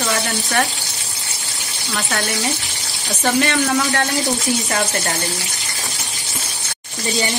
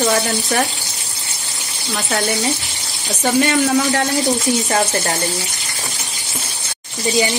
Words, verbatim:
स्वाद अनुसार मसाले में, और सब में हम नमक डालेंगे तो उसी हिसाब से डालेंगे। बिरयानी